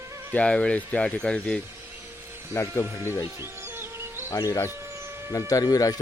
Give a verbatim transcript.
त्यावेळेस त्या ठिकाणी ती नाटकं भरली जायची आणि राज नंतर मी राष्ट्र